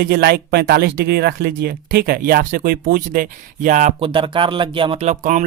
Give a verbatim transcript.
लीजिए लाइक पैंतालीस डिग्री रख लीजिए, ठीक है। या आपसे कोई पूछ दे या आपको दरकार लग गया, मतलब काम